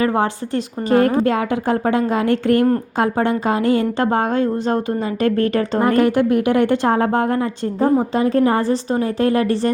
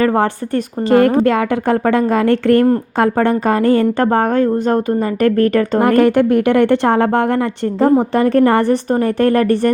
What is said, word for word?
Hundred watts తీసుకున్నాను. Cake batter కలపడం కానీ క్రీమ్ కలపడం కానీ ఎంత బాగా యూజ్ అవుతుందంటే బీటర్ తో. నాకైతే బీటర్ అయితే చాలా బాగా నచ్చింది. మొత్తానికి నాజిల్స్ తోనైతే ఇలా డిజైన్